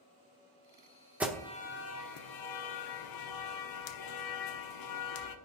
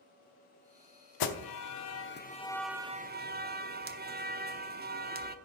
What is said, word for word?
(no speech)